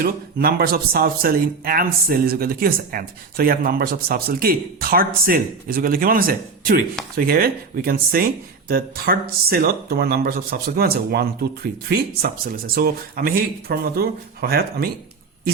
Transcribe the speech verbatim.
numbers of subcell in ant cell is equal to কি আছে ant so ইয়াত numbers of subcell কি third cell is equal to কিমান আছে three so here we can say the third cell of তোমার numbers of subcell কিমান আছে one two three three subcell আছে so আমি হে ফৰ্মুলাটো সহায়ত আমি